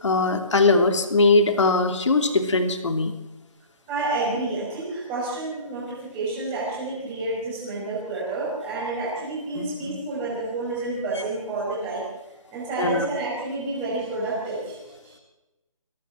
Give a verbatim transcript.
uh, alerts made a huge difference for me. I agree. I think constant notifications actually create this mental clutter, and it actually feels peaceful when the phone isn't buzzing all the time. And silence Yeah. can actually be very productive.